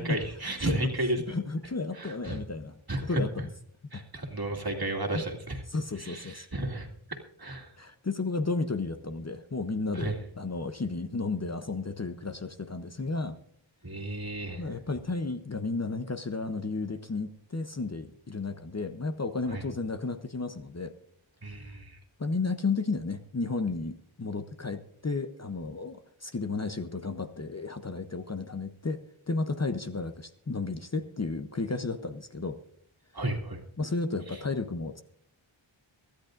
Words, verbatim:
正解正解ですね。去年あったよねみたいなことがあったんです。感動の再会を果たしたんですね。そうそうそうそうでそこがドミトリーだったので、もうみんなで、はい、あの日々飲んで遊んでという暮らしをしてたんですが、えー、やっぱりタイがみんな何かしらの理由で気に入って住んでいる中で、まあ、やっぱお金も当然なくなってきますので、はい、まあ、みんな基本的にはね、日本に戻って帰ってあの好きでもない仕事を頑張って働いてお金貯めて、でまたタイでしばらくのんびりしてっていう繰り返しだったんですけど、はいはい、まあ、それだとやっぱ体力も